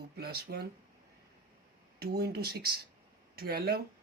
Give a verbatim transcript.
plus one, two into six, twelve,